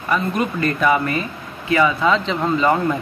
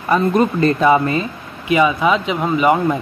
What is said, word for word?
ungroup data में क्या था, जब हम लॉन्ग